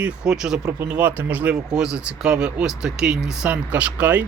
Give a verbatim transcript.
І хочу запропонувати, можливо, когось зацікавить ось такий Nissan Qashqai.